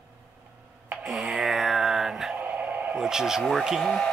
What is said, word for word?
and which is working.